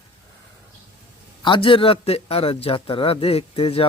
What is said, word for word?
আজ রাতে আর যাত্রা দেখতে যাব।